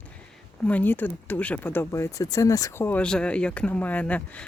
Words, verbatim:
Мені тут дуже подобається. Це не схоже, як на мене,